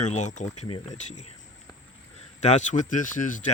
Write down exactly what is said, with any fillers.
your local community. That's what this is